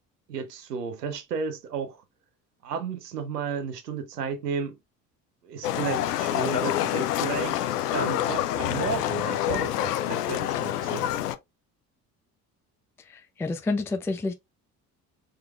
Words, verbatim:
jetzt so feststellst, auch abends noch mal 'ne Stunde Zeit nehmen, ist vielleicht oder hilft vielleicht, ähm, morgens auch so 'ne Viertelstunde. Ja, das könnte tatsächlich